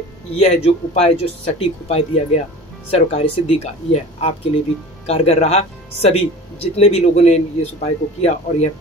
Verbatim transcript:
यह जो उपाय, जो सटीक उपाय दिया गया सर्वकार्य सिद्धि का, यह आपके लिए भी कारगर रहा। सभी जितने भी लोगों ने इस उपाय को किया और यह